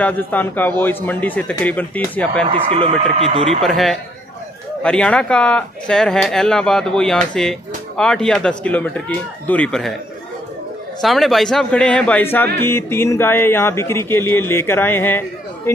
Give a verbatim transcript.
राजस्थान का वो इस मंडी से तकरीबन तीस या पैंतीस किलोमीटर की दूरी पर है। हरियाणा का शहर है एलनाबाद, वो यहाँ से आठ या दस किलोमीटर की दूरी पर है। सामने भाई साहब खड़े हैं, भाई साहब की तीन गायें यहाँ बिक्री के लिए लेकर आए हैं।